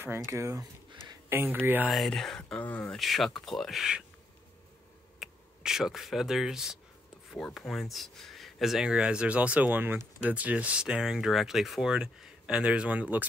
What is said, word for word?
Franco. Angry-eyed. Uh, Chuck plush. Chuck feathers. The four points. Has angry eyes. There's also one with that's just staring directly forward. And there's one that looks